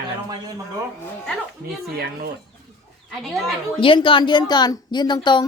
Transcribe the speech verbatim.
ลองมายืนมาดูมีเสียงนู่นยืนก่อนยืนก่อนยืนตรง